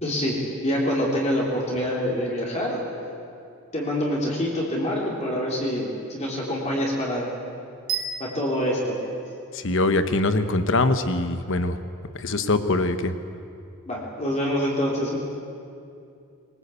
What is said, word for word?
Sí, ya cuando tenga la oportunidad de, de viajar, te mando un mensajito, te marco para ver si, si nos acompañas para, para todo esto. Sí, hoy aquí nos encontramos y bueno, eso es todo por hoy, ¿ok? Va, nos vemos entonces.